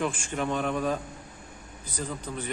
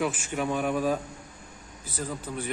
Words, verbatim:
Çok şükür ama arabada bir sıkıntımız yok.